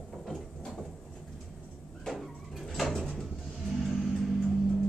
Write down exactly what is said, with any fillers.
(no speech)